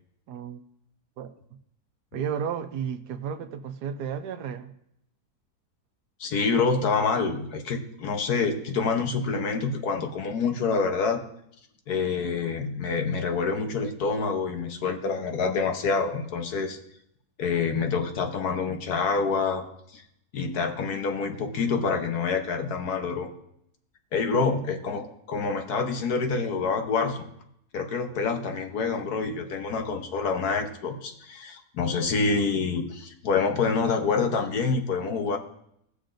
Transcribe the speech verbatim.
Mm, bueno. Oye, bro, ¿y qué fue lo que te pasó? ¿Ya te da diarrea? Sí, bro, estaba mal. Es que, no sé, estoy tomando un suplemento que cuando como mucho, la verdad, eh, me, me revuelve mucho el estómago y me suelta, la verdad, demasiado. Entonces, eh, me tengo que estar tomando mucha agua y estar comiendo muy poquito para que no vaya a caer tan mal, bro. Hey, bro, es como, como me estabas diciendo ahorita que jugabas Warzone. Creo que los pelados también juegan, bro, y yo tengo una consola, una Xbox. No sé si podemos ponernos de acuerdo también y podemos jugar.